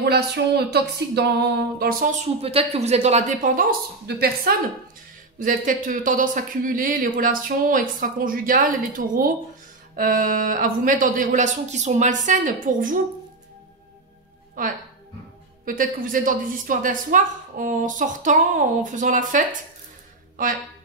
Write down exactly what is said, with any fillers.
relation toxique dans, dans le sens où peut-être que vous êtes dans la dépendance de personnes. Vous avez peut-être tendance à cumuler les relations extra-conjugales, les taureaux, euh, à vous mettre dans des relations qui sont malsaines pour vous. Ouais. Peut-être que vous êtes dans des histoires d'un soir, en sortant, en faisant la fête. Ouais.